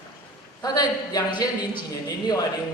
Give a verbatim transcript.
他在两千零几年、零六还零